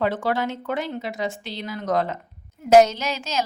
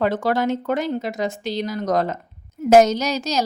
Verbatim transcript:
పడుకోవడానికి కూడా ఇంకా డ్రెస్ తీయనని గోల. డైలీ అయితే